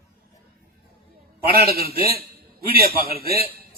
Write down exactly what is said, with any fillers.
படம் எடுக்கிறது, வீடியோ பாக்குறது,